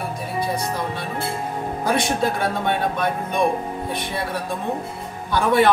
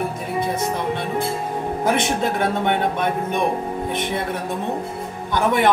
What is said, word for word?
తెలియజేస్తా ఉన్నాను. పరిశుద్ధ గ్రంథమైన బైబిల్లో యెషయా గ్రంథము అరవై